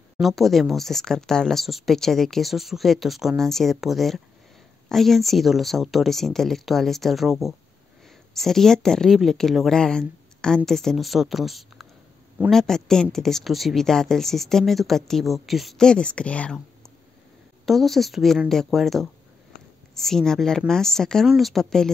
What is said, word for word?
No podemos descartar la sospecha de que esos sujetos con ansia de poder hayan sido los autores intelectuales del robo. Sería terrible que lograran, antes de nosotros, una patente de exclusividad del sistema educativo que ustedes crearon. Todos estuvieron de acuerdo. Sin hablar más, sacaron los papeles